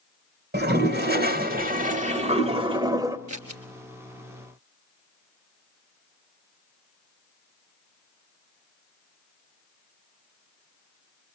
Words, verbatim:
(no speech)